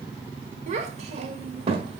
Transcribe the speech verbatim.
Okay.